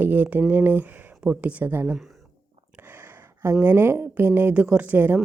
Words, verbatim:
കയ്യേറ്റ് തന്നെയാണ് പൊട്ടിച്ചതാണ്. അങ്ങനെ പിന്നെ ഇത് കുറച്ച് നേരം